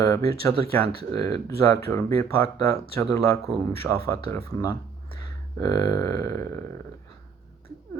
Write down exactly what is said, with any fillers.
Bir çadır kent e, düzeltiyorum. Bir parkta çadırlar kurulmuş AFAD tarafından. E,